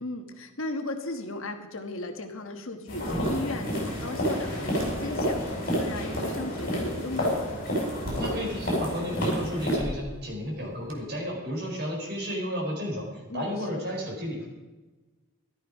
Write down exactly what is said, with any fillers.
嗯，那如果自己用 App 整理了健康的数据，去医院可以高效的和医生分享，这能让医生觉得有用吗？那可以提前把关键用数据整理成简明的表格或者摘要，比如说学校的趋势、用药和症状，打印或者装在手机里。